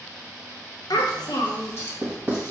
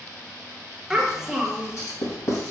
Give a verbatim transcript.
Accent